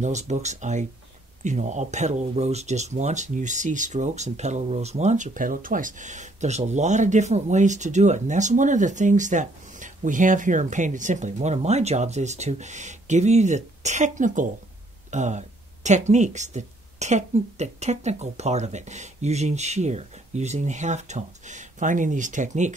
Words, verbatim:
Those books, I, you know, I'll petal a rose just once, and you see strokes, and petal a rose once or petal twice. There's a lot of different ways to do it, and that's one of the things that we have here in Painted Simply. One of my jobs is to give you the technical uh, techniques, the, tech, the technical part of it, using sheer, using halftones, finding these techniques.